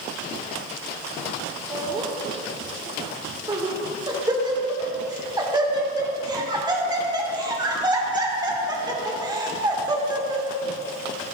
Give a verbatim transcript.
(no speech)